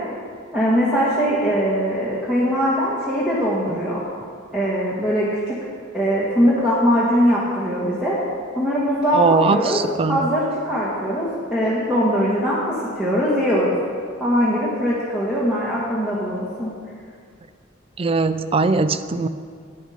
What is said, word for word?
E, mesela şey, e, kayınvaliden şeyi de donduruyor. E, böyle küçük e, fındık lahmacun yaptırıyor bize. Onları buzluğa Oo, koyuyoruz, süper. hazır çıkartıyoruz, e, dondurucudan ısıtıyoruz, yiyoruz falan gibi pratik oluyor. Onlar aklında bulunsun. Evet, ay acıktım.